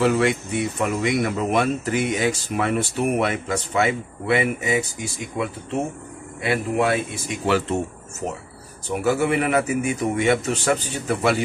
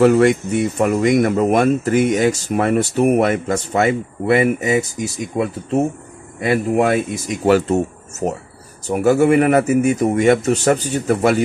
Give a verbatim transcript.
Evaluate the following. Number one, three x minus two y plus five when x is equal to two and y is equal to four. So, ang gagawin na natin dito, we have to substitute the value